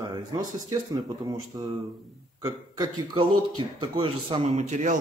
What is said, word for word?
Износ естественный, потому что как, как и колодки, такой же самый материал.